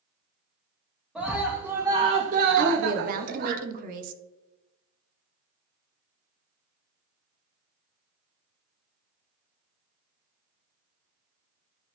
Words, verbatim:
I will be around to make inquiries.